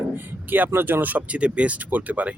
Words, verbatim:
কি আপনার জন্য সবচেয়ে বেস্ট করতে পারে।